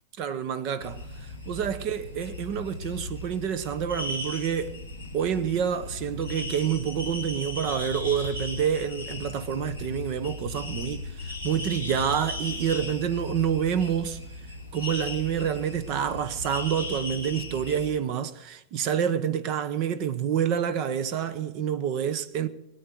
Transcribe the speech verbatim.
Claro, el mangaka. Vos sabés que es, es una cuestión súper interesante para mí porque hoy en día siento que, que hay muy poco contenido para ver o de repente en, en plataformas de streaming vemos cosas muy, muy trilladas y, y de repente no, no vemos cómo el anime realmente está arrasando actualmente en historias y demás y sale de repente cada anime que te vuela la cabeza y, y no podés en-